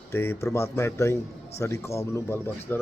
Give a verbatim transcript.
ਤੇ ਪ੍ਰਮਾਤਮਾ ਇੱਦਾਂ ਹੀ ਸਾਡੀ ਕੌਮ ਨੂੰ ਬਲ ਬਖਸ਼ਦਾ